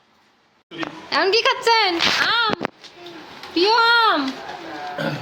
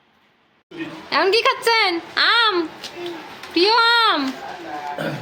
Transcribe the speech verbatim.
এখন কি খাচ্ছেন? আম, প্রিয় আম।